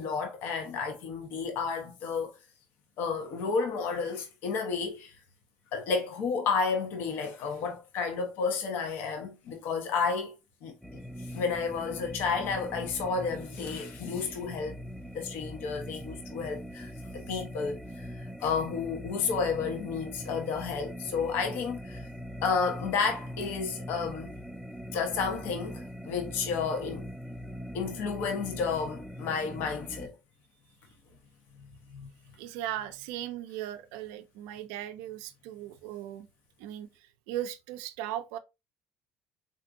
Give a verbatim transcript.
lot, and I think they are the uh, role models in a way, uh, like who I am today, like uh, what kind of person I am. Because I, when I was a child, I, I saw them. They used to help the strangers. They used to help the people uh, who whosoever needs uh, the help. So I think uh, that is um, the something which uh, in, influenced um, my mindset. Is yeah, same here. Uh, like my dad used to, uh, I mean, used to stop